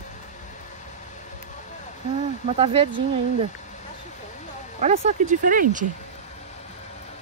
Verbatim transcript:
Ah, mas tá verdinho ainda. Olha só que diferente.